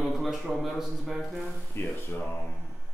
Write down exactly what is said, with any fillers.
cholesterol medicines back then? Yes. Um,